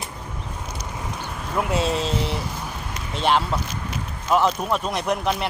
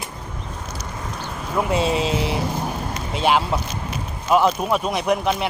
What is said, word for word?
ลงไปไปยามบ่เอาเอาถุงเอาถุงให้เพิ่นก่อนแม่